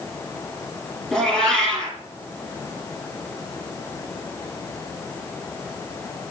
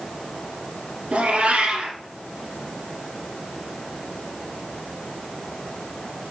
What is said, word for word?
(no speech)